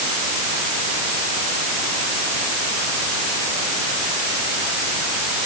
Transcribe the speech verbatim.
(no speech)